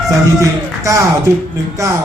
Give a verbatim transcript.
สถิติ เก้าจุดหนึ่งเก้า